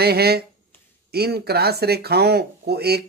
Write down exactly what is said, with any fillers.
हैं इन क्रॉस रेखाओं को एक